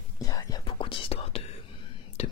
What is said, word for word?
il y, y a beaucoup d'histoires de, de